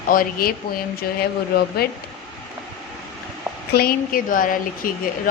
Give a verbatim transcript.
और ये पोएम जो है वो रॉबर्ट क्लेन के द्वारा लिखी गई